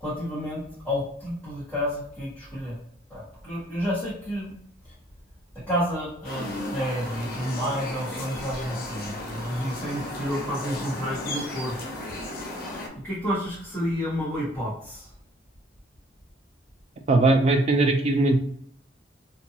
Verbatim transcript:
relativamente ao tipo de casa que hei de escolher. Porque eu já sei que a casa é e tudo mais é o sonho que eu tenho. Isso é impossível para quem se interessa e depois. O que é que tu achas que seria uma boa hipótese? Epá, vai, vai depender aqui de muito